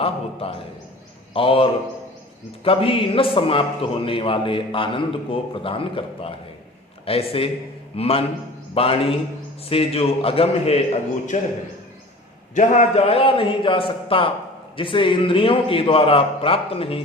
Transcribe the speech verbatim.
होता है और कभी न समाप्त होने वाले आनंद को प्रदान करता है। ऐसे मन वाणी से जो अगम है, अगोचर है, जहाँ जाया नहीं जा सकता, जिसे इंद्रियों के द्वारा प्राप्त नहीं